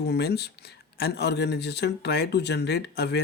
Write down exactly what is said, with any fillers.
movements, an organization try to generate awareness